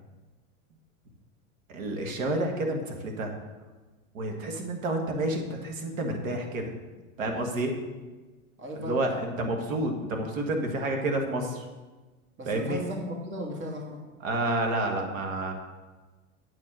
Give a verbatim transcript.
ال- الشوارع كده متسفلته، وتحس ان انت وانت ماشي انت تحس ان انت مرتاح كده. فاهم قصدي ايه؟ ايوه اللي هو فاهم. انت مبسوط، انت مبسوط ان في حاجه كده في مصر. بس ما فيهاش فاهمني؟ زحمه كده ولا فيها زحمه؟ آه لا لا، ما